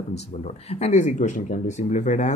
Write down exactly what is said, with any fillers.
principal load, and this equation can be simplified as